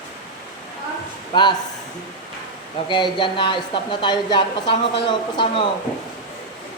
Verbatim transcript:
Pass. Okay, dyan na. Stop na tayo dyan. Pasango kayo. Pasango.